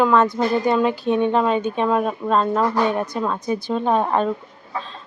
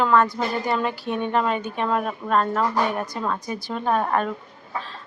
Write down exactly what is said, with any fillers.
মাছ ভাজা দিয়ে আমরা খেয়ে নিলাম। আর এদিকে আমার রান্নাও হয়ে গেছে, মাছের ঝোল আর আলু